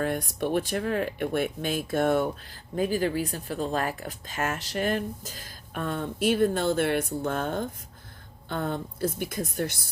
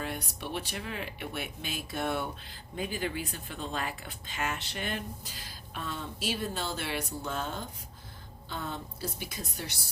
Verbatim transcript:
But whichever it may go, maybe the reason for the lack of passion, um, even though there is love, um, is because there's